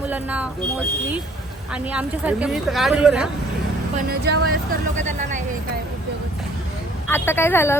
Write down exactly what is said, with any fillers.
मुलांना मोस्टली आणि आमच्यासारख्या पण ज्या वयस्कर लोक त्यांना नाही हे काय उपयोग. आता काय झालं